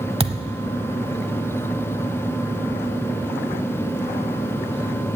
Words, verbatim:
(no speech)